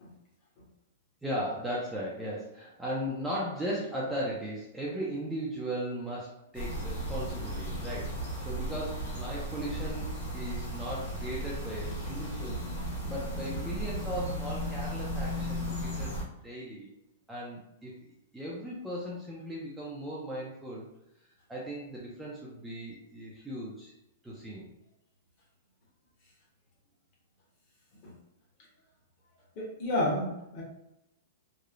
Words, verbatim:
Yeah, that's right. Yes. And not just authorities, every individual must take responsibilities, right? So, because noise pollution is not created by individuals, but by millions of small careless actions repeated daily. And if every person simply become more mindful, I think the difference would be eh, huge to see. Yeah,